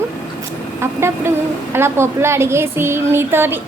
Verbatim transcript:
అప్పుడప్పుడు అలా పప్పులో అడిగేసి నీతోటి